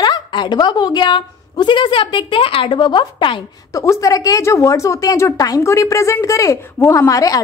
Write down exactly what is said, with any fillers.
ना एडवर्ब हो गया। उसी तरह से आप देखते हैं एडवर्ब ऑफ टाइम, तो उस तरह के जो वर्ड्स होते हैं जो टाइम को रिप्रेजेंट करे वो हमारे